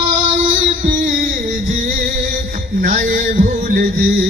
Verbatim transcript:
नाये भूल जी